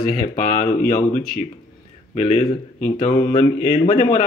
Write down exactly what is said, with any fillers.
reparo e algo do tipo, beleza? Então não vai demorar